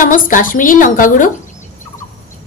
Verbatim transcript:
চামচ কাশ্মীরি লঙ্কা গুঁড়ো,